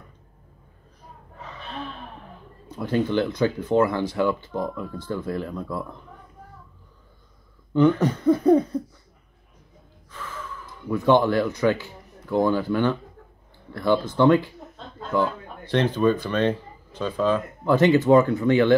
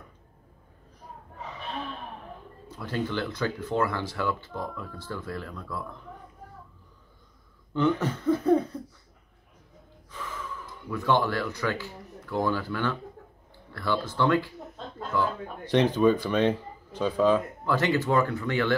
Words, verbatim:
I think the little trick beforehand's helped, but I can still feel it in my gut. We've got a little trick going at the minute to help the stomach, but seems to work for me so far. I think it's working for me a little.